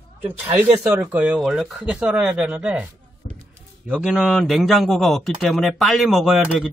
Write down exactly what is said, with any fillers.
좀 잘게 썰을 거예요. 원래 크게 썰어야 되는데 여기는 냉장고가 없기 때문에 빨리 먹어야 되기